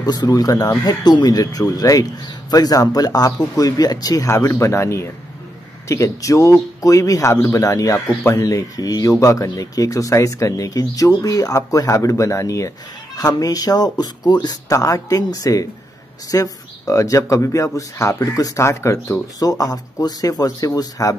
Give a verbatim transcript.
उस रूल का नाम है to minute rule, right. For example आपको कोई भी अच्छी हैबिट बनानी है, ठीक है, जो कोई भी हैबिट बनानी है आपको, पढ़ने की, योगा करने की, एक्सरसाइज करने की, जो भी आपको हैबिट बनानी है, हमेशा उसको स्टार्टिंग से सिर्फ जब कभी भी आप उस हैबिट को स्टार्ट करते हो, सो आपको सिर्फ और सिर्फ उस हैबिट